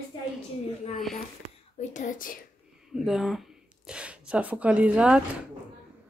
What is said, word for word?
Aici în Irlanda. Uitați. Da. S-a focalizat.